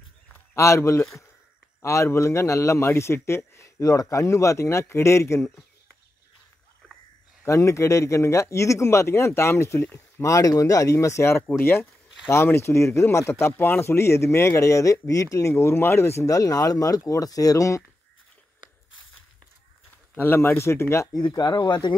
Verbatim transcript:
ஆறு பல் ஆறு பல்லுங்க. நல்லா மடி செட்டு. இதோட கண்ணு பார்த்தீங்கன்னா கெடேரி கண்ணு கண்ணு கெடேரி கண்ணுங்க. இதுக்கும் பார்த்தீங்கன்னா தாமணி சுழி மாடுக்கு வந்து அதிகமாக சேரக்கூடிய தாமணி சுழி இருக்குது. மற்ற தப்பான சுழி எதுவுமே கிடையாது. வீட்டில் நீங்கள் ஒரு மாடு வச்சுருந்தாலும் நாலு மாடு கூட சேரும். நல்ல மடி செட்டுங்க. இது கறவை பார்த்தீங்கன்னா